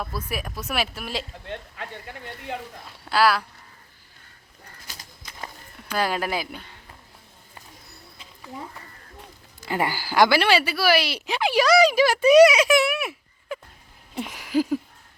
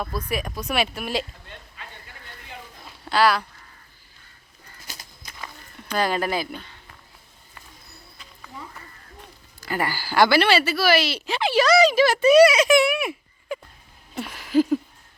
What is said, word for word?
അപ്പൂസ് അപ്പൂസ് മരത്തുമ്മില് ആ അങ്ങനെ തന്നെ ആയിരുന്നു. അതാ അവന് മെത്തക്ക് പോയി. അയ്യോ എൻ്റെ മെത്ത്